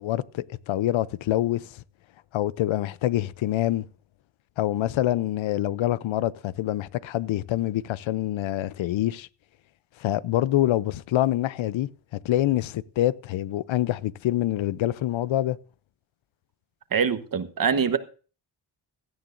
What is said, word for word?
ورط الطويلة تتلوث او تبقى محتاج اهتمام، او مثلا لو جالك مرض فهتبقى محتاج حد يهتم بيك عشان آه، تعيش. فبرضو لو بصيت لها من الناحية دي هتلاقي ان الستات هيبقوا انجح بكتير من الرجالة في الموضوع ده. حلو. طب انهي بقى